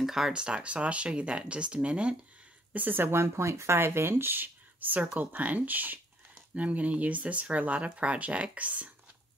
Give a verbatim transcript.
cardstock. So I'll show you that in just a minute. This is a one point five inch circle punch, and I'm going to use this for a lot of projects.